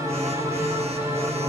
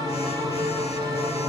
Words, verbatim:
(no speech)